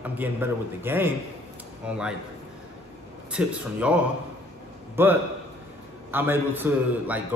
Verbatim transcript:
I'm getting better with the game on like tips from y'all, but I'm able to like go